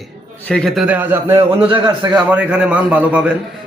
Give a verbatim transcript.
সেই ক্ষেত্রে দেখা যায় আপনি অন্য জায়গার থেকে আমার এখানে মান ভালো পাবেন।